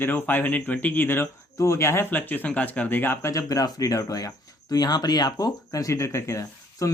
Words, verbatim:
दे रहे हो, five hundred twenty की दे रहे हो, तो वो क्या है फ्लक्चुएशन काज कर देगा आपका जब ग्राफ रीड आउट होएगा। तो यहाँ पर ये आपको कंसीडर करके रहा।